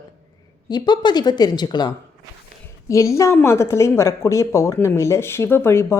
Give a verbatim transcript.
இப்போ பதிவை தெரிஞ்சுக்கலாம். எல்லா மாதத்துலேயும் வரக்கூடிய பௌர்ணமியில் சிவ வழிபாடு